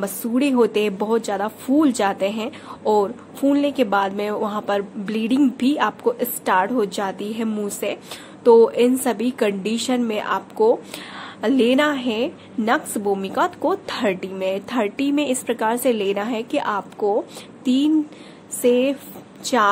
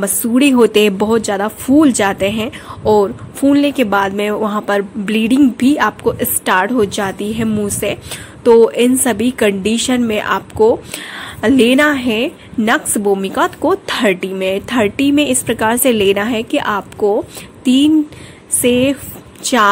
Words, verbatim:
मसूड़े होते हैं बहुत ज़्यादा फूल जाते हैं और फूलने के बाद में वहाँ पर ब्लीडिंग भी आपको स्टार्ट हो जाती है मुंह से। तो इन सभी कंडीशन में आपको लेना है नक्स भूमिका को थर्टी में थर्टी में इस प्रकार से लेना है कि आपको तीन से चार